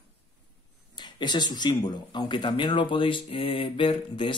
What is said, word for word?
Ese es su símbolo, aunque también lo podéis eh, ver de